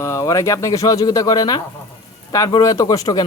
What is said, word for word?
ওরা কি আপনাকে সহযোগিতা করে না? তারপরেও এত কষ্ট কেন?